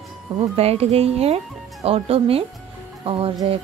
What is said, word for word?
वो बैठ गई है ऑटो में और